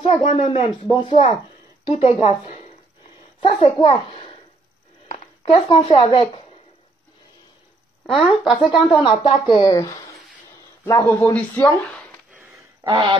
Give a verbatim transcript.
Bonsoir, grand-mère. Bonsoir. Tout est grâce. Ça, c'est quoi? Qu'est-ce qu'on fait avec? Hein? Parce que quand on attaque euh, la révolution, euh,